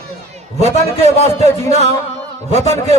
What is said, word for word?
वतन के वास्ते जीना, वतन के